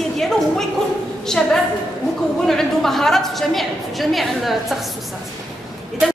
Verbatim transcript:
ديالو هو يكون شباب مكون وعنده مهارات في جميع في جميع التخصصات.